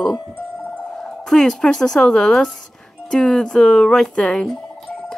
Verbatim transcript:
Please press the cell though, let's do the right thing.